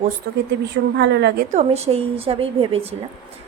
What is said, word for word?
পোস্ত খেতে ভীষণ ভালো লাগে, তো আমি সেই হিসাবেই ভেবেছিলাম।